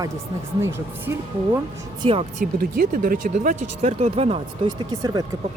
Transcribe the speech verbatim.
Радісних знижок в Сільпо. Ці акції будуть діяти, до речі, до двадцять четвертого дванадцятого. Ось такі серветки по